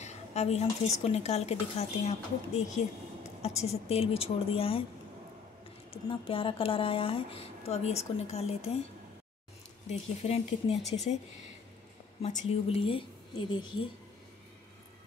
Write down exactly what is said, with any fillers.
अभी हम फिश को निकाल के दिखाते हैं आपको। देखिए अच्छे से तेल भी छोड़ दिया है, कितना प्यारा कलर आया है। तो अभी इसको निकाल लेते हैं। देखिए फ्रेंड कितनी अच्छे से मछली उबली है, ये देखिए।